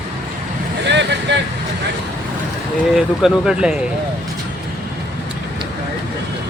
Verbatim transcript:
हे दुकान उघडलंय.